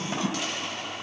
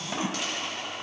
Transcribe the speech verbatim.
(no speech)